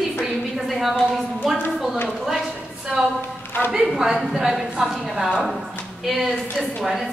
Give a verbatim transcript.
for you because they have all these wonderful little collections. So our big one that I've been talking about is this one. It's